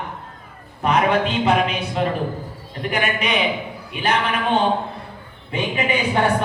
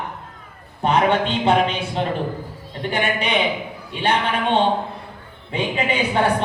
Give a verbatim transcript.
పార్వతీ పరమేశ్వరుడు. ఎందుకనంటే ఇలా మనము వెంకటేశ్వర